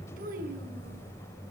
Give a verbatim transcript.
to you.